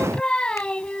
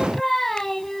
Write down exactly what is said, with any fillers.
bright.